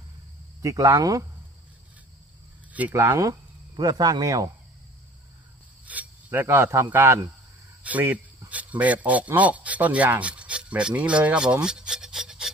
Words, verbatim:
จิกหลังจิกหลังเพื่อสร้างแนวแล้วก็ทำการกรีดแบบออกนอกต้นยางแบบนี้เลยครับผม